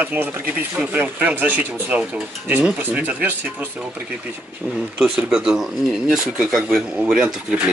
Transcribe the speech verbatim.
Можно прикрепить прям, прям к защите вот сюда вот его. Здесь mm-hmm. просверлить отверстие и просто его прикрепить. Mm-hmm. То есть, ребята, несколько как бы вариантов крепления.